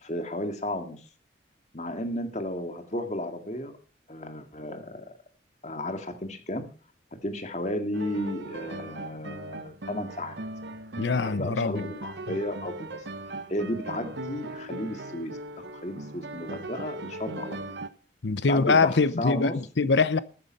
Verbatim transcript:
في حوالي ساعة ونص، مع ان انت لو هتروح بالعربية آه، آه، عارف هتمشي كام؟ هتمشي حوالي ثمان ساعات، يا بقى نهار بسواق ابيض. بالعربية او بالباص. هي دي بتعدي خليج السويس، بتاخد خليج السويس من الغردقة لشرم على طول، بتبقى بتعدي بقى البحر في ساعة بتبقى ونص. بتبقى رحله